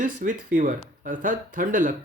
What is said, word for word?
with fever अर्थात थंड लगते